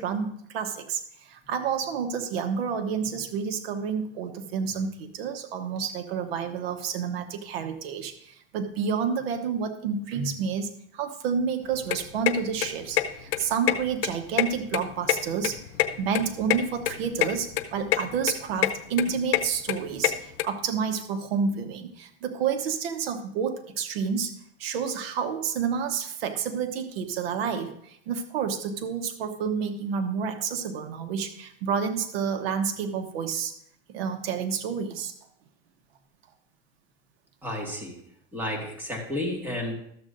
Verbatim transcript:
run classics. I've also noticed younger audiences rediscovering older films on theaters, almost like a revival of cinematic heritage. But beyond the weather, what intrigues me is how filmmakers respond to these shifts. Some create gigantic blockbusters meant only for theaters, while others craft intimate stories optimized for home viewing. The coexistence of both extremes shows how cinema's flexibility keeps it alive. And of course, the tools for filmmaking are more accessible now, which broadens the landscape of voice, you know, telling stories. I see. Like exactly, and